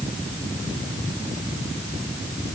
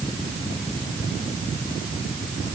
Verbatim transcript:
(no speech)